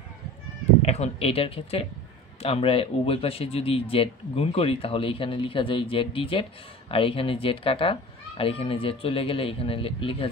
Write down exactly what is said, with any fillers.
এখন এইটার ক্ষেত্রে আমরা উভয় পাশে যদি জেড গুণ করি তাহলে এখানে লেখা যায় জেড ডি জেড, আর এখানে জেড কাটা, আর এখানে জেড চলে গেলে এখানে লেখা